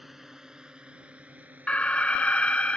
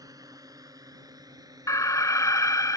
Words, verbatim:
(no speech)